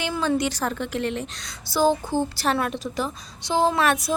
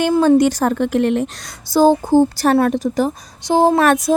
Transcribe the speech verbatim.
Same मंदिर सारखं केलेलं आहे. सो खूप छान वाटत होतं. सो माझं